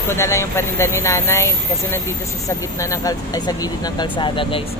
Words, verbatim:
Ko na lang yung paninda ni nanay kasi nandito sa, sa gitna ng kal ay, sa gilid ng kalsada, guys.